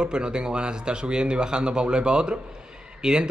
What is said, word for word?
pero no tengo ganas de estar subiendo y bajando para un lado y para otro. Y dentro